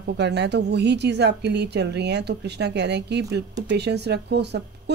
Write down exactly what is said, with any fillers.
आपको करना है, तो वही चीज़ आपके लिए चल रही हैं। तो कृष्णा कह रहे हैं कि बिल्कुल पेशेंस रखो, सब